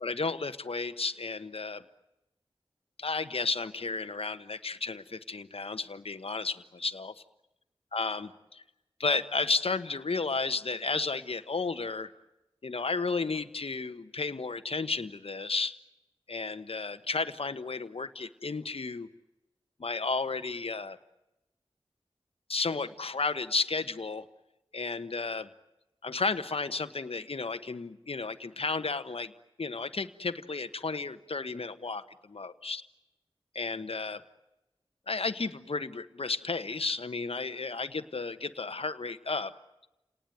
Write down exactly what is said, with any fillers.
but I don't lift weights, and uh, I guess I'm carrying around an extra ten or fifteen pounds if I'm being honest with myself. Um, but I've started to realize that as I get older, you know, I really need to pay more attention to this and uh, try to find a way to work it into my already uh, somewhat crowded schedule. And uh, I'm trying to find something that, you know, I can, you know, I can pound out in, like, you know, I take typically a twenty or thirty minute walk at the most. And uh, I, I keep a pretty br- brisk pace. I mean, I I get the get the heart rate up,